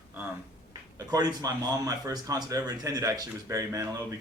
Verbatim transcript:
Um, according to my mom, my first concert I ever attended actually was Barry Manilow.